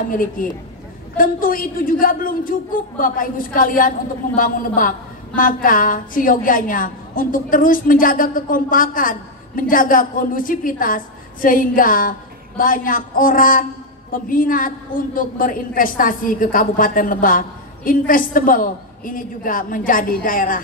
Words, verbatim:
miliki. Tentu itu juga belum cukup Bapak Ibu sekalian untuk membangun Lebak. Maka seyogianya untuk terus menjaga kekompakan, menjaga kondusivitas sehingga banyak orang peminat untuk berinvestasi ke Kabupaten Lebak. Investable ini juga menjadi daerah